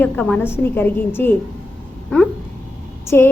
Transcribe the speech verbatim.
యొక్క మనస్సుని కరిగించి చే